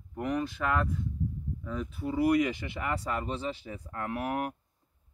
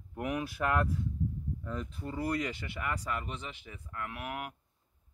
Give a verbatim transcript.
به اون شط تو روی شش اثر گذاشته است، اما